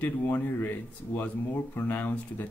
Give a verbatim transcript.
one rate was more pronounced to the